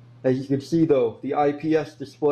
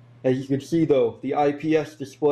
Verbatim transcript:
As you can see though, the I P S display